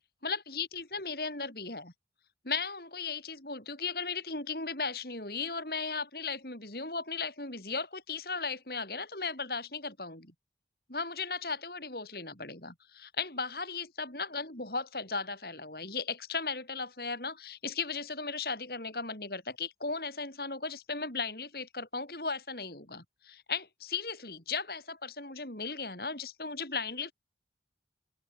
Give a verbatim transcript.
मतलब ये चीज़ ना मेरे अंदर भी है। मैं उनको यही चीज़ बोलती हूँ कि अगर मेरी थिंकिंग भी मैच नहीं हुई और मैं यहाँ अपनी लाइफ में बिज़ी हूँ, वो अपनी लाइफ में बिज़ी है और कोई तीसरा लाइफ में आ गया ना, तो मैं बर्दाश्त नहीं कर पाऊँगी। वहाँ मुझे ना चाहते हुए डिवोर्स लेना पड़ेगा। एंड बाहर ये सब ना गंद बहुत फै ज़्यादा फैला हुआ है। ये एक्स्ट्रा मैरिटल अफेयर ना, इसकी वज़ह से तो मेरा शादी करने का मन नहीं करता कि कौन ऐसा इंसान होगा जिस पे मैं ब्लाइंडली फेथ कर पाऊँ कि वो ऐसा नहीं होगा। एंड सीरियसली जब ऐसा पर्सन मुझे मिल गया ना जिस पे मुझे ब्लाइंडली